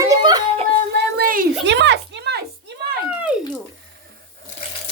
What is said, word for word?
Снимай, снимай, снимай.